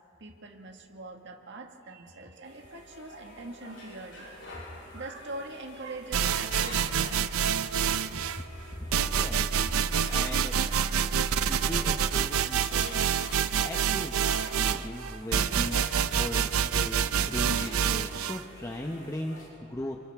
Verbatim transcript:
People must walk the paths themselves, and if it shows intention clearly, the story encourages action. So trying brings growth.